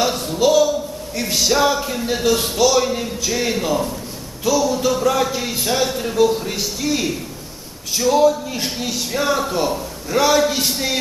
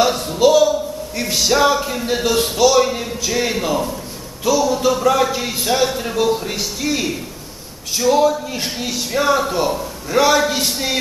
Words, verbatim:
над злом і всяким недостойним чином. Тому то, браття і сестри во Христі, сьогоднішнє свято радісне